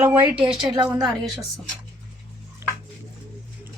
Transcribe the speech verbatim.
పోయి టేస్ట్ ఎట్లా ఉందో అడిగేసి వస్తాం.